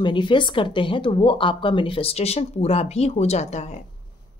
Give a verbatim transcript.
Manifest करते हैं तो वो आपका मैनिफेस्टेशन पूरा भी हो जाता है।